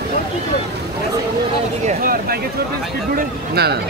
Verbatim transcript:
না না